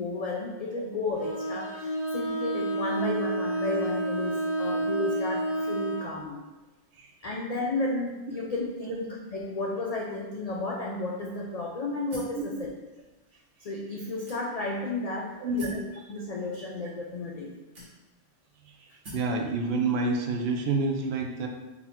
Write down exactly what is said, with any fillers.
overwhelmed, it will go away. Start simply like one by one, one by one, you will uh, you will start feeling calmer. And then when you can think like what was I thinking about and what is the problem and what is the solution. So if you start writing that, you will find the solution like within a day. Yeah, even my suggestion is like that